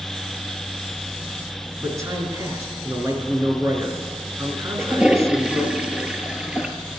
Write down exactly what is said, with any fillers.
But time passed, and the light grew no brighter. On contrary, it soon broke.